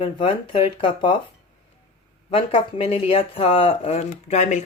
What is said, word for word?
one third cup of one cup मैंने लिया था ड्राई मिल्क